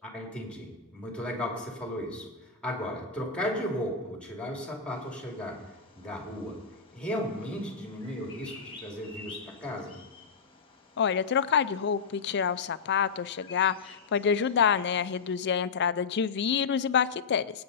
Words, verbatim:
Ah, entendi. Muito legal que você falou isso. Agora, trocar de roupa ou tirar o sapato ao chegar da rua realmente diminui o risco de trazer vírus para casa? Olha, trocar de roupa e tirar o sapato ao chegar pode ajudar, né, a reduzir a entrada de vírus e bactérias,